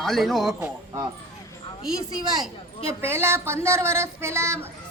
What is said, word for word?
હાલ એનો હકો. હા ઈ સિવાય કે પહેલા પંદર વર્ષ પહેલા